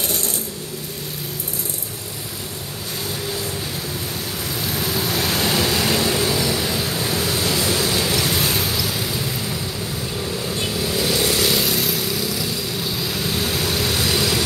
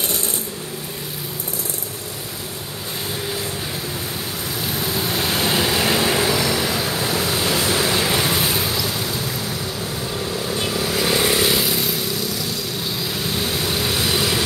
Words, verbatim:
(no speech)